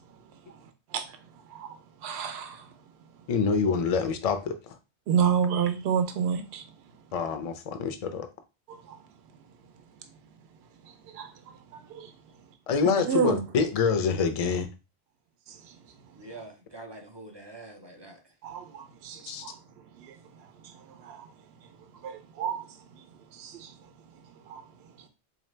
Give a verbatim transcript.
You know you wouldn't let me stop it. No, bro, you're doing too much. Ah, uh, my phone. Let me shut up. I ain't got too much big girls in her game. Yeah, gotta like to hold that ass like that.